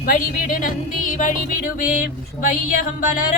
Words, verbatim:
வழிவிடு நந்தி வழிவிடுவே வையகம் வளர